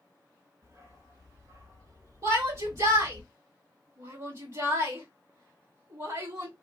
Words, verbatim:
Why won't you die? Why won't you die? Why won't